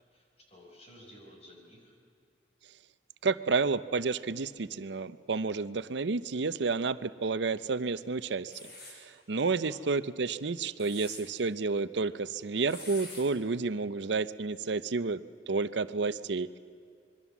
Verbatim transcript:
что все сделают за них. Как правило, поддержка действительно поможет вдохновить, если она предполагает совместное участие. Но здесь стоит уточнить, что если все делают только сверху, то люди могут ждать инициативы только от властей.